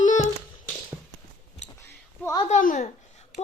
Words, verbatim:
Bu adamı